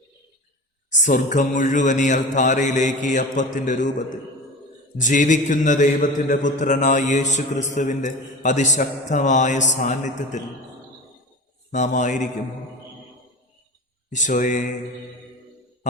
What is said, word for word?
സ്വർഗം മുഴുവൻ ഈ അൽത്താരയിലേക്ക് ഈ അപ്പത്തിൻ്റെ രൂപത്തിൽ ജീവിക്കുന്ന ദൈവത്തിൻ്റെ പുത്രനായ യേശു ക്രിസ്തുവിൻ്റെ അതിശക്തമായ സാന്നിധ്യത്തിൽ നാം ആയിരിക്കുന്നു. ഈശോയെ,